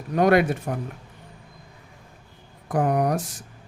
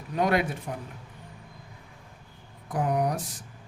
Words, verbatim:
Now write that formula. Cos